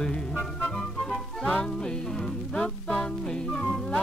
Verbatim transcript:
Sunny, the bunny.